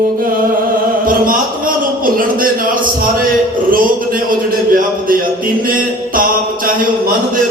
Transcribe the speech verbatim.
ਪਰਮਾਤਮਾ ਨੂੰ ਭੁੱਲਣ ਦੇ ਨਾਲ ਸਾਰੇ ਰੋਗ ਨੇ ਉਹ ਜਿਹੜੇ ਵਿਆਪਦੇ ਆ। ਤਿੰਨੇ ਤਾਪ, ਚਾਹੇ ਉਹ ਮਨ ਦੇ